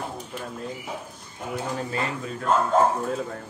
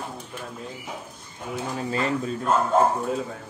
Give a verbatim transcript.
कबूतर है मेन, और इन्होंने मेन ब्रीडर कबूतर जोड़े लगाए हैं।